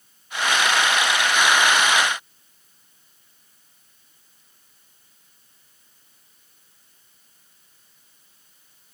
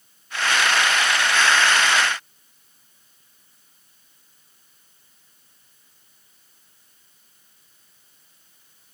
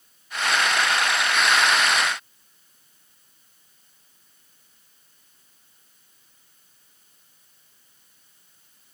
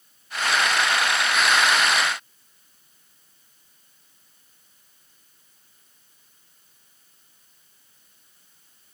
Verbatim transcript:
(no speech)